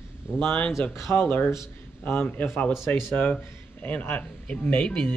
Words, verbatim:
lines of colors, um, if I would say so. And I, it may be